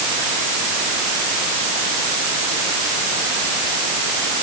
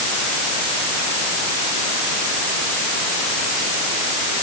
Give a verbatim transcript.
(no speech)